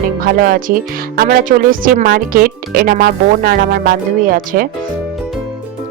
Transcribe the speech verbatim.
অনেক ভালো আছি। আমরা চলে এসেছি মার্কেট, এটা আমার বোন আর আমার বান্ধবী আছে।